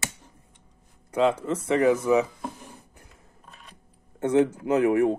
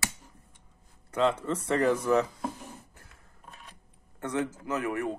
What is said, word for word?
Tehát összegezve, ez egy nagyon jó